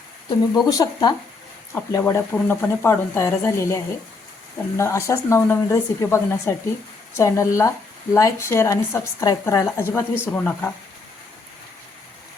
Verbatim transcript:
तुम्ही बघू शकता आपल्या वड्या पूर्णपणे पाडून तयार झालेल्या आहे. तर अशाच नवनवीन रेसिपी बघण्यासाठी चॅनलला लाईक, शेअर आणि सबस्क्राईब करायला अजिबात विसरू नका.